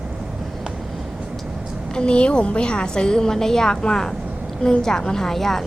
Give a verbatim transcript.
อันนี้ผมไปหาซื้อมันได้ยากมากเนื่องจากมันหายาก